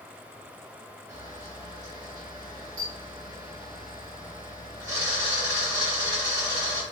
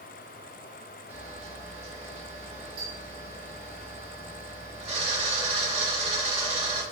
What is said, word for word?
(no speech)